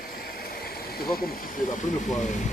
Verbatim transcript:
Tu vois comme si c'est la première fois.